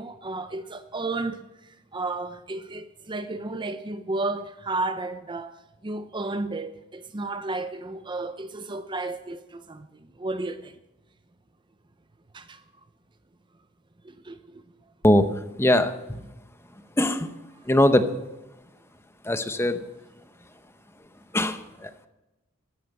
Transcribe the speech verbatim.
uh, it's earned. Uh, it, it's like, you know, like you worked hard and uh, you earned it. It's not like, you know, uh, it's a surprise gift or something. What do you think? Oh, yeah. You know that, as you said,